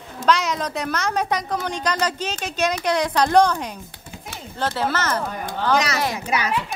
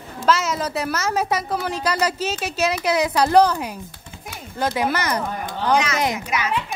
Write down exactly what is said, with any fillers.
Vaya, los demás me están comunicando aquí que quieren que desalojen. Sí. Los demás. Okay. Gracias, gracias.